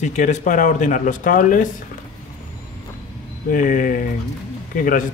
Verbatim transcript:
Si quieres para ordenar los cables, eh, que gracias